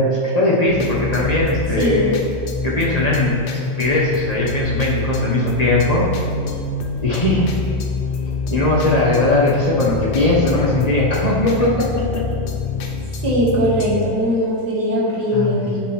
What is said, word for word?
Está difícil porque también este, sí. Yo pienso en estupideces, o sea, yo pienso en veinte cosas al mismo tiempo y, y no va a ser agradable que sepan lo que pienso, no me sentiría. Sí, correcto, no sería horrible.